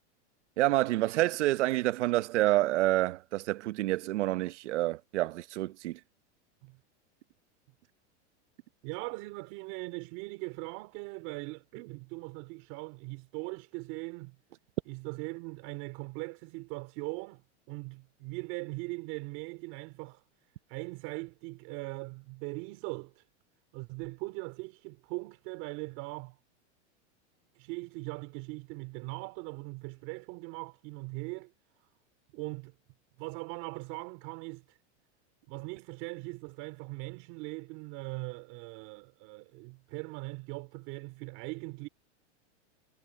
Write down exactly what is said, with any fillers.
Ja, Martin, was hältst du jetzt eigentlich davon, dass der, äh, dass der Putin jetzt immer noch nicht, äh, ja, sich zurückzieht? Ja, das ist natürlich eine, eine schwierige Frage, weil du musst natürlich schauen, historisch gesehen ist das eben eine komplexe Situation und wir werden hier in den Medien einfach einseitig äh, berieselt. Also der Putin hat sicher Punkte, weil er da geschichtlich ja die Geschichte mit der NATO, da wurden Versprechungen gemacht hin und her. Und was man aber sagen kann ist, was nicht verständlich ist, dass da einfach Menschenleben äh, äh, äh, permanent geopfert werden für eigentlich